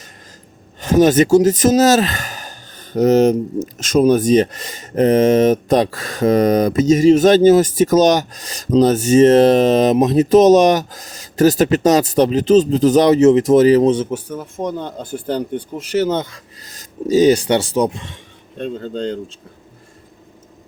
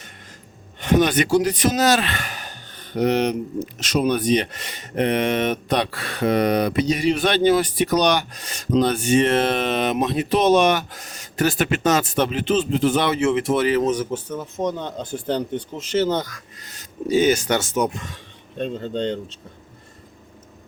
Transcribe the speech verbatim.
У нас є кондиціонер. Що в нас є? Так, підігрів заднього стекла, у нас є магнітола триста п'ятнадцять, Bluetooth, Bluetooth аудіо, відтворює музику з телефона, асистенти з кувшинах і старт-стоп. Як виглядає ручка.